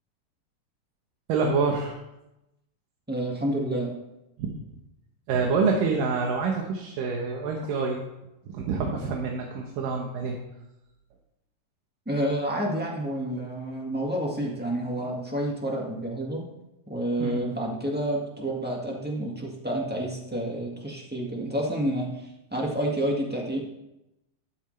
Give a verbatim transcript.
ايه الاخبار؟ آه، الحمد لله. أه بقول لك ايه، انا لو عايز اخش اي تي اي كنت حابب افهم منك المفروض اعمل ايه. آه، عادي يعني هو ال- الموضوع بسيط يعني هو شوية ورق بتجهزه، امم وبعد كده بتروح بقى تقدم وتشوف بقى انت عايز ت- تخش فيه وكده. انت اصلا عارف اي تي اي دي بتاعت ايه؟